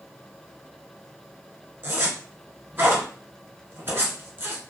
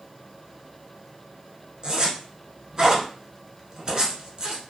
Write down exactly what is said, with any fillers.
(no speech)